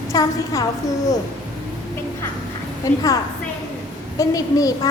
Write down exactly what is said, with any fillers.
ชามสีขาวคือเป็นผักค่ะเป็นผักเส้นเป็นหนีบหนีบ